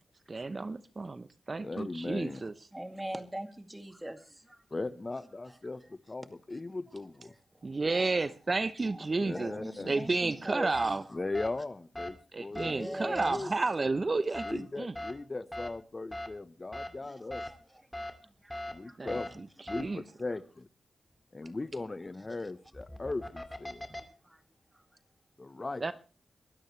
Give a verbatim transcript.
Stand on his promise. Thank Amen. you, Jesus. Amen. Thank you, Jesus. Fret not thyself because of evildoers. Yes, thank you, Jesus. Yes. They being cut off. They are. They, they being yes. cut off. Hallelujah. Read that, mm. read that Psalm thirty-seven. God got us. We covered. We protected. And we're going to inherit the earth, he said. The right. That,